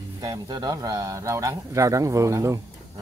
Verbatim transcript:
Kèm theo đó là rau đắng. Rau đắng vườn rau đắng luôn.